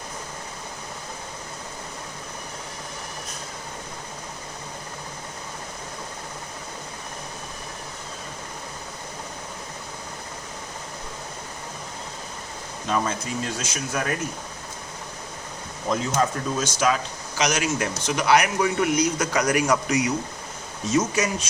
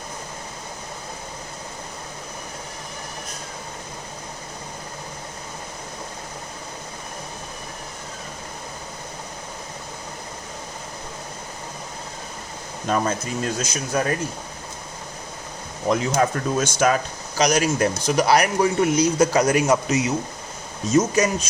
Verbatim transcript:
Now my three musicians are ready. All you have to do is start coloring them. So the, I am going to leave the coloring up to you. You can choose